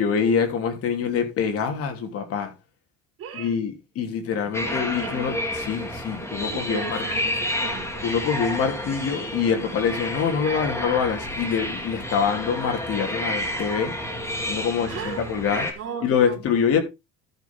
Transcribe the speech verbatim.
Yo veía cómo a este niño le pegaba a su papá. Y, y literalmente vi que uno, sí, sí, uno cogía un martillo, uno cogía un martillo y el papá le decía, no, no lo hagas, no lo hagas. Y le, le estaba dando martillazos al T V, uno como de sesenta pulgadas, y lo destruyó y el